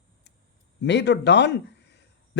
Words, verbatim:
made to don